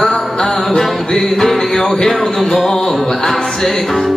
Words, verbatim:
I won't be needing your help no more. I say